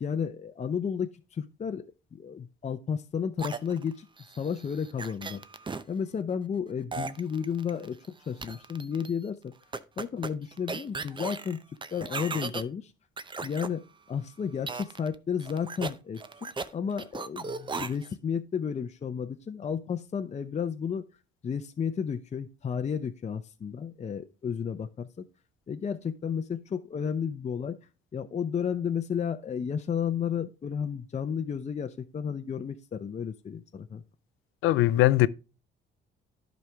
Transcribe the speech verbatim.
Yani Anadolu'daki Türkler e, Alparslan'ın tarafına geçip savaş öyle kazandılar. Ya mesela ben bu e, bilgi duyduğumda e, çok şaşırmıştım. Niye diye dersen. Bakın ya düşünebilir misin? Zaten Türkler Anadolu'daymış. Yani aslında gerçek sahipleri zaten e, Türk ama e, resmiyette böyle bir şey olmadığı için Alparslan e, biraz bunu resmiyete döküyor, tarihe döküyor aslında e, özüne bakarsak. E, gerçekten mesela çok önemli bir olay. Ya o dönemde mesela e, yaşananları böyle hani canlı gözle gerçekten hani görmek isterdim öyle söyleyeyim sana kanka. Tabii ben de